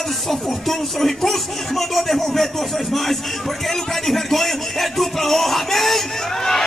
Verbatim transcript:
sua fortuna, seu recurso, mandou devolver duas vezes mais, porque lugar de vergonha é dupla honra, amém?